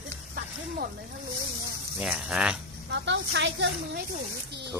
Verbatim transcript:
ตัดให้หมดเลยถ้ารู้อย่างเงี้ยเนี่ยฮะเราต้องใช้เครื่องมือให้ถูกวิธี